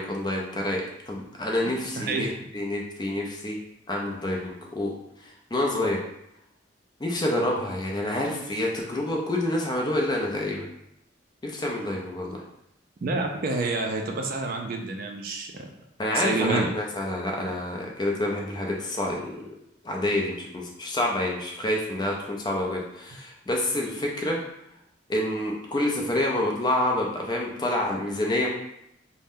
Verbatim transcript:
يكون دايت رايق. طب انا نفسي ايوه. نفسي نفسي نفسي اعمل دايفنج و من وانا صغير، نفسي اجربها. يعني انا عارف هي تجربه كل الناس عملوها الا انا تقريبا. نفسي اعمل دايفنج والله. لا على فكرة هي هتبقى سهلة معاك جدا يعني، مش انا مش عارف زي انا ما. الناس، انا لا انا كده كده بحب الحاجات الصعبه العاديه دي، مش مش صعبه يعني، مش خايف انها تكون صعبه أوي. بس الفكره ان كل سفريه ما بطلعها ببقى فاهم طالع على الميزانيه